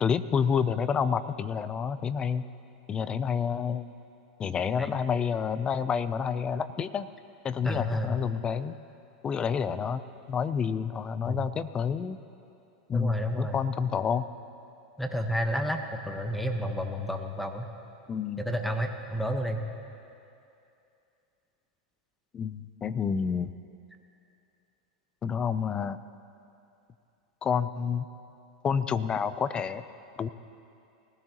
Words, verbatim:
clip vui vui về mấy con ong mật kiểu như là nó thấy nay kiểu như là thấy nay nhảy nhảy nó hay bay ờ, nó hay bay mà nó hay lắc đít á, nên tôi nghĩ là nó À, dùng cái vũ điệu đấy để nó nói gì hoặc là nó giao tiếp với ừ, đúng rồi đúng với rồi, con trong tổ. nó thường hay lá lách hoặc là nhảy vòng vòng vòng vòng vòng vòng á. Ừ. Giờ tới được ông ấy, ông đố luôn đi. Ừ. Thế thì tôi nói ông là con côn trùng nào có thể bú